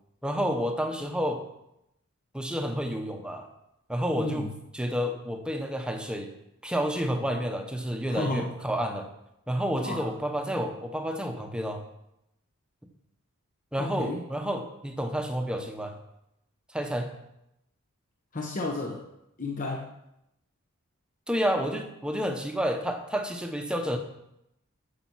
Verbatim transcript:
然后我当时候不是很会游泳嘛，然后我就嗯，觉得我被那个海水飘去很外面了，就是越来越不靠岸了。然后我记得我爸哇爸在我我爸爸在我旁边哦，然后，OK，然后你懂他什么表情吗？猜猜。他笑着的，应该，对呀，我就我就很奇怪，他他其实没笑着，